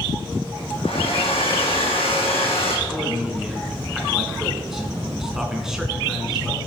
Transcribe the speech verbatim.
Stopping certain kinds of stuff.